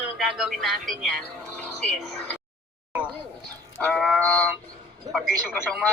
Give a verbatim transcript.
gagawin natin yan, sis? Uh, pag-issue ka sa mga